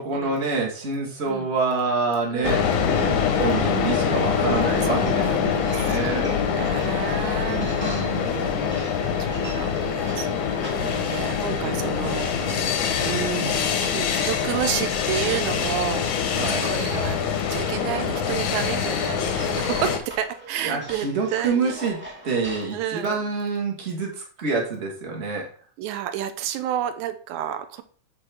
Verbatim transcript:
このね、真相うん。はね、本人にしかわからないわけですけどもですよね。ね。そうね、そうね。今回その、うーん、既読無視っていうのも、はい。これはやっちゃいけない人のためじゃないと思って、いや、既絶読無対に視って一うん。番傷つくやつですよね。いや、いや、私もなんか、こ